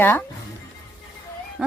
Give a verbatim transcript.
Ya.